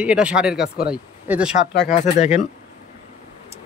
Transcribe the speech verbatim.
এটা শার্টের কাজ করাই, এই যে শার্ট রাখা আছে দেখেন,